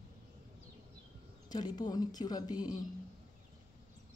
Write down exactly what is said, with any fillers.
Jaribuni kiu rabbiin.